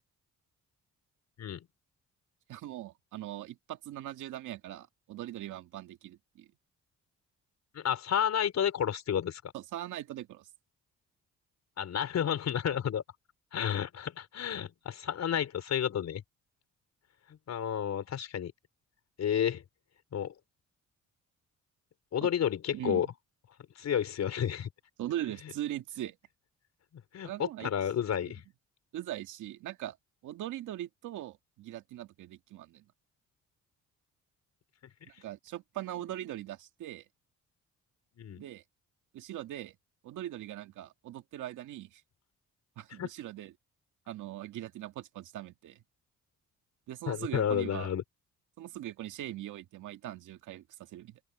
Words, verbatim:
うん。しかも、あの、一発ななじゅうダメやから、踊り鳥ワンパンできるっていう。んあ、サーナイトで殺すってことですか？そう、サーナイトで殺す。あ、なるほど、なるほど。あ、サーナイト、そういうことね。ああ、確かに。ええもう、踊り鳥結構うん。強いっすよね。踊り鳥普通に強い。ただまあ、おったらうざい。うん、うざいし、なんか、踊り鳥とギラティナとかでデッキもあんねんな。なんか、しょっぱな踊り鳥出して、うん。で、後ろで、踊り鳥がなんか踊ってる間に、後ろで、あの、ギラティナポチポチ溜めて、で、そのすぐなるほど、なる横には、ほど。そのすぐ横にシェイミー置いて、毎ターンじゅう回復させるみたいな。